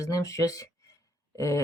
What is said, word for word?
з ним щось е,